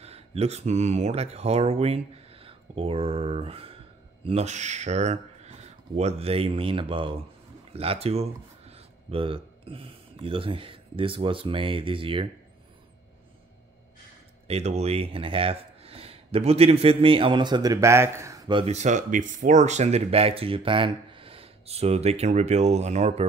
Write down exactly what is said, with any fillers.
Looks more like Halloween, or not sure what they mean about Latigo, but it doesn't. This was made this year. A double E and a half. The boot didn't fit me. I want to send it back, but before sending it back to Japan, so they can rebuild an order